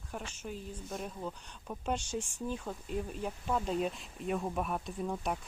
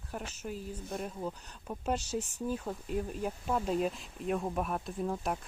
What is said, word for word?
Хорошо її зберегло. По-перше, сніг, як падає, його багато, він отак